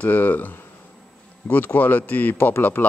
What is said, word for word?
uh, good quality poplar ply.